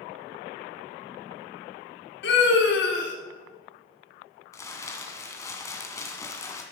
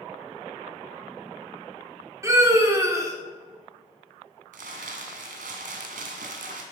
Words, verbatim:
(no speech)